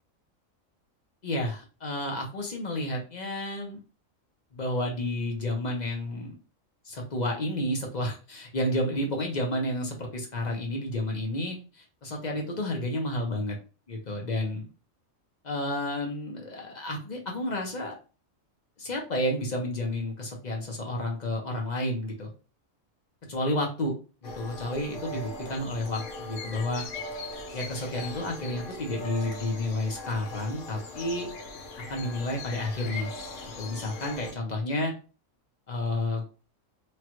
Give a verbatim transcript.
Iya, eee, aku sih melihatnya bahwa di zaman yang setua ini, setua yang zaman ini pokoknya zaman yang seperti sekarang ini, di zaman ini, kesetiaan itu tuh harganya mahal banget gitu dan, mmm, aku aku ngerasa siapa yang bisa menjamin kesetiaan seseorang ke orang lain gitu, kecuali waktu gitu, kecuali itu dibuktikan oleh waktu gitu bahwa ya kesetiaan itu akhirnya tuh tidak di dinilai sekarang, tapi akan dinilai pada akhirnya gitu. Misalkan kayak contohnya, eee